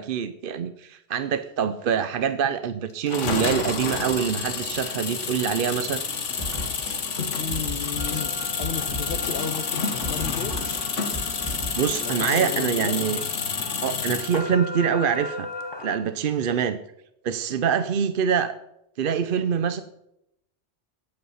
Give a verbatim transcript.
أكيد يعني عندك طب حاجات بقى الالباتشينو اللي هي القديمه قوي اللي محدش شافها دي تقول لي عليها مثلا. انا مش متذكر قوي بس بص انا معايا انا يعني اه انا في افلام كتير قوي عارفها الالباتشينو زمان، بس بقى في كده تلاقي فيلم مثلا